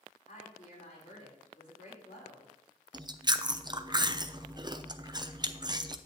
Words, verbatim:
I fear my verdict was a great blow.